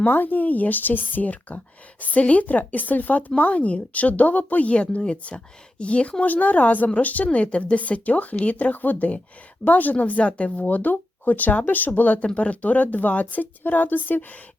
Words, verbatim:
Магнію є ще сірка. Селітра і сульфат магнію чудово поєднуються. Їх можна разом розчинити в десятьох літрах води. Бажано взяти воду, хоча б, щоб була температура двадцять градусів,